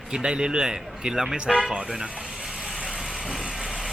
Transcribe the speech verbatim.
กินได้เรื่อยๆกินแล้วไม่แสบคอด้วยนะ